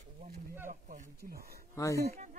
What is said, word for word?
One day,